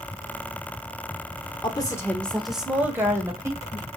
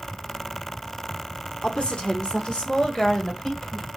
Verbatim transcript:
Opposite him sat a small girl in a pink